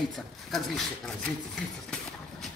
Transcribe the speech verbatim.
Как злишься? Давай, злиться, злиться.